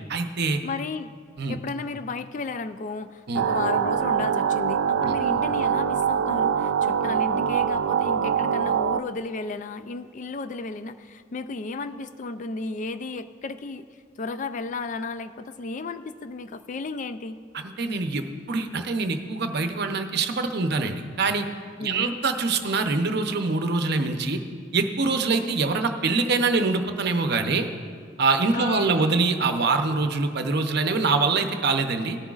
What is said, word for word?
అయితే మరి హ్మ్. ఎప్పుడైనా మీరు బయటికి వెళ్లారనుకో, హ్మ్. ఒక వారం రోజులు ఉండాల్సొచ్చింది. అప్పుడు హ్మ్. మీరు ఇంటిని ఎలా మిస్ అవుతారు? చుట్టాలింటికే కాపోతే ఇంకెక్కడికన్నా ఊరు వదిలి వెళ్ళినా, ఇన్ ఇల్లు వదిలి వెళ్ళినా మీకు ఏమనిపిస్తూ ఉంటుంది? ఏది ఎక్కడికి త్వరగా వెళ్ళాలనా? లేకపోతే అసలు ఏమనిపిస్తది మీకు? ఆ ఫీలింగ్ ఏంటి? అంటే నేను ఎప్పుడు అంటే నేను ఎక్కువగా బయటికి వెళ్ళడానికి ఇష్టపడుతూ ఉంటానండి. కానీ హుహు. ఎంత చూసుకున్నా రెండు రోజులు, మూడు రోజులే మించి ఎక్కువ రోజులైతే ఎవరైనా పెళ్ళికైనా నేను ఉండిపోతానేమో గాని, ఆహ్, ఇంట్లో వాళ్ళని ఆ! వదిలి ఆ వారం రోజులు, పది రోజులనేవి నా వల్ల అయితే కాలేదండి.